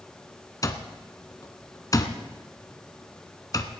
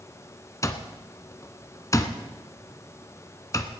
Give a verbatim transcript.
(no speech)